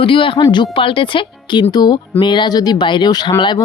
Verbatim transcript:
যদিও এখন যুগ পাল্টেছে, কিন্তু মেয়েরা যদি বাইরেও সামলায়